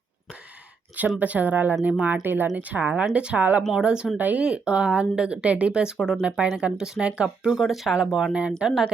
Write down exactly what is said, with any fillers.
చెంపచదరాలని, మాటీలని చాలా అంటే చాలా మోడల్స్ ఉంటాయి. అండ్ టెడ్డీ బేర్స్ కూడా ఉన్నాయి. పైన కనిపిస్తున్నాయి. కప్పులు కూడా చాలా బాగున్నాయంట. నాకు